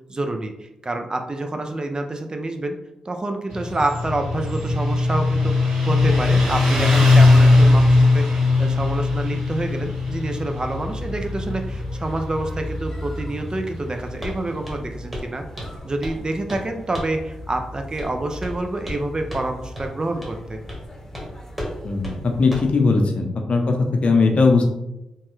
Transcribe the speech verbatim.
জরুরি। কারণ আপনি যখন আসলে ইনারদের সাথে মিশবেন, তখন কিন্তু আসলে আপনার অভ্যাসগত সমস্যাও কিন্তু হতে পারে। আপনি দেখা যাচ্ছে এমন একজন মানুষের সাথে আ সমালোচনায় লিপ্ত হয়ে গেলেন, যিনি আসলে ভালো মানুষ। এটা কিন্তু আসলে সমাজ ব্যবস্থায় কিন্তু প্রতিনিয়তই কিন্তু দেখা যায়। এভাবে কখনো দেখেছেন কিনা? যদি দেখে থাকেন তবে আপনাকে অবশ্যই বলব এভাবে পরামর্শটা গ্রহণ করতে। হুম, আপনি ঠিকই বলেছেন। আপনার কথা থেকে আমি এটাও বুঝ